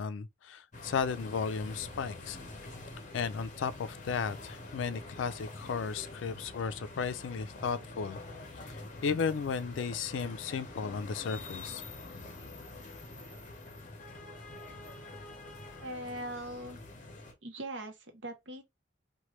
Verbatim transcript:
and sudden volume spikes. And on top of that, many classic horror scripts were surprisingly thoughtful, even when they seem simple on the surface. Well, yes, the